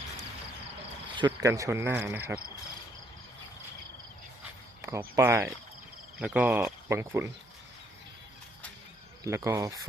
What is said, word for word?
ชุดกันชนหน้านะครับขอบป้ายแล้วก็บังขุนแล้วก็ไฟ